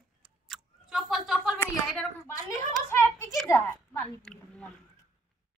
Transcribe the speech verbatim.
চপ্পল চপ্পল ভইয়া এটা বালি হলো সাহেব কি কি যায় বালি